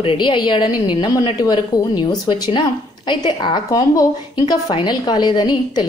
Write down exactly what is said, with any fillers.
Ready అయ్యాడని నిన్న మొన్నటి వరకు న్యూస్ వచ్చినా అయితే ఆ కాంబో ఇంకా ఫైనల్ కాలేదని తెలుసు.